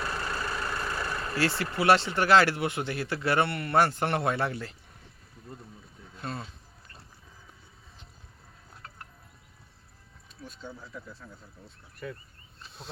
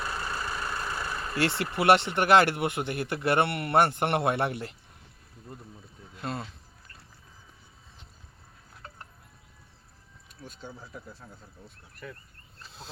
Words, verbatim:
AC फुल असेल तर गाडीत बसू दे. इथं गरम माणसाला व्हायला लागले. हं उसका भाटा काय सांगा सारखा उसका